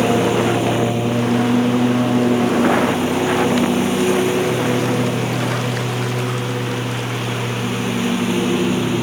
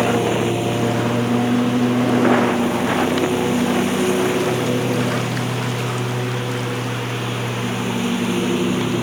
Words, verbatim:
(no speech)